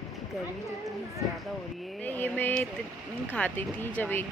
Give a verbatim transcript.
गर्मी तो इतनी ज़्यादा हो रही है। ये मैं खाती थी जब एक